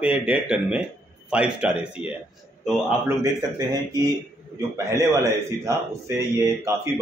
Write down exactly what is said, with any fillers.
पे डेढ़ टन में फाइव स्टार एसी है। तो आप लोग देख सकते हैं कि जो पहले वाला एसी था उससे ये काफ़ी